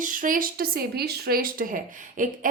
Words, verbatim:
श्रेष्ठ से भी श्रेष्ठ है, एक